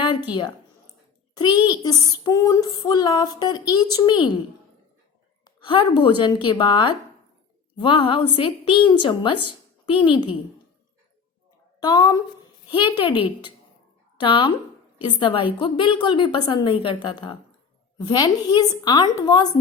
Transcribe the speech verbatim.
तैयार किया। Three spoonful after each meal, हर भोजन के बाद वह उसे तीन चम्मच पीनी थी। टॉम हेटेड इट, टॉम इस दवाई को बिल्कुल भी पसंद नहीं करता था। When his aunt was